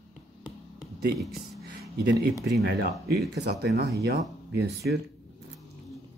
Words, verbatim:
دي اكس. اذا اي بريم على يو كتعطينا هي بيان سور